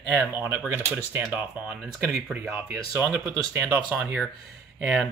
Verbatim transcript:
M on it, we're going to put a standoff on, and it's going to be pretty obvious. So I'm going to put those standoffs on here, and